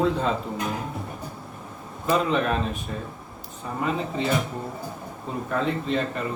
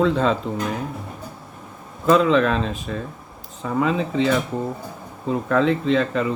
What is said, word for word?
मूल धातु में कर लगाने से सामान्य क्रिया को पूर्वकालिक क्रिया का रूप